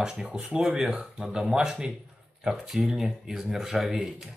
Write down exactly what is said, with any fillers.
В домашних условиях на домашней коптильне из нержавейки.